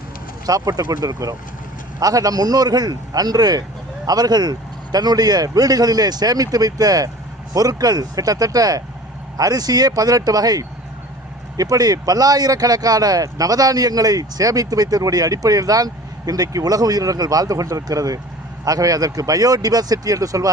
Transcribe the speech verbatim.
சாப்பிட்டு கொண்டிருக்கிறோம். ஆக நம் முன்னோர்கள் அன்று அவர்கள் தன்னுடைய வீடுகளிலே சேமித்து வைத்த பொருட்கள் கிட்டத்தட்ட அரிசியே பதினெட்டு வகை, இப்படி பல்லாயிரக்கணக்கான நவதானியங்களை சேமித்து வைத்ததனுடைய அடிப்படையில் தான் இன்றைக்கு உலக உயிரினங்கள் வாழ்ந்து கொண்டிருக்கிறது. ஆகவே அதற்கு பயோடிவர்சிட்டி என்று சொல்வார்.